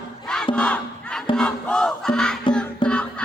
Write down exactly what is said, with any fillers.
(no speech)